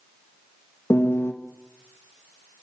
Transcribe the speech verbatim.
(no speech)